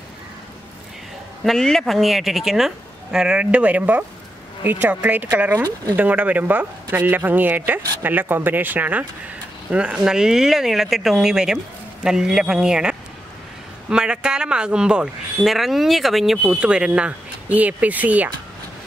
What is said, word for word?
നല്ല ഭംഗിയായിട്ടിരിക്കുന്നു. റെഡ് വരുമ്പോൾ ഈ ചോക്ലേറ്റ് കളറും ഇതും കൂടെ വരുമ്പോൾ നല്ല ഭംഗിയായിട്ട് നല്ല കോമ്പിനേഷനാണ്. നല്ല നീളത്തിൽ തൂങ്ങി വരും, നല്ല ഭംഗിയാണ്. മഴക്കാലമാകുമ്പോൾ നിറഞ്ഞു കവിഞ്ഞ് പൂത്തു വരുന്ന ഈ എപ്പിസിയ